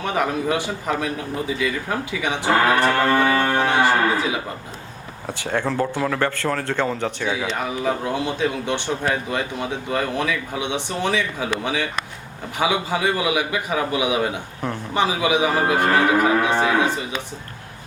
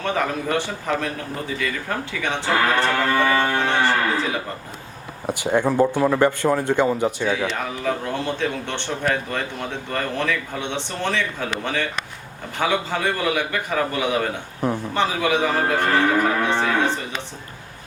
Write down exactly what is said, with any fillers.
মোহাম্মদ আলমগীর হোসেন ফার্মের নাম নদী ডেইরি ফার্ম, ঠিকানা জেলা পাবনা। আচ্ছা, এখন বর্তমানে ব্যবসা বাণিজ্য কেমন যাচ্ছে কাকা? আল্লাহর রহমতে এবং দর্শক ভাইয়ের দোয়ায়, তোমাদের দোয়ায় অনেক ভালো যাচ্ছে, অনেক ভালো। মানে ভালো ভালোই বলা লাগবে, খারাপ বলা যাবে না। মানুষ বলে যে আমার ব্যবসা বাণিজ্য খারাপ যাচ্ছে, এই যাচ্ছে, ওই যাচ্ছে,